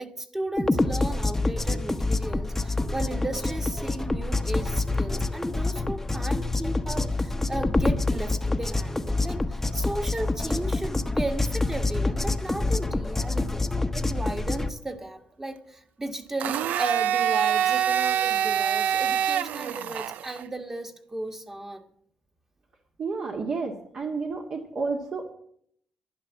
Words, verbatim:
Like students learn outdated materials while industries see new age skills, and those who can't keep up uh, get left behind. Like social change should benefit everyone, but not in reality. It widens the gap. Like digital uh, divides, economic divides, educational divides, and the list goes on. Yeah, yes, and you know, it also